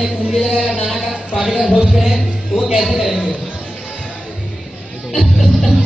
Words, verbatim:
उनकी जगह गाना का पार्टी का भोज करें तो वो कैसे करेंगे?